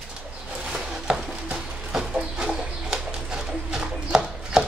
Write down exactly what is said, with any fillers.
(no speech)